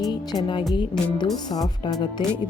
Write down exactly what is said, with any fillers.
ಚೆನ್ನಾಗಿ ನೆಂದು ಸಾಫ್ಟ್ ಆಗುತ್ತೆ.